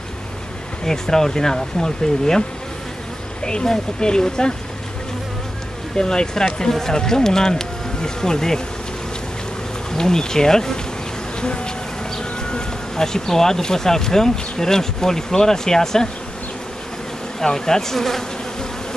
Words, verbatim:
extraordinar. Acum îl periem. Îi dăm cu periuța. Suntem la extracție de salcâm, un an destul de bunicel. A și plouat după salcâm, sperăm și poliflora să iasă. Da, uitați.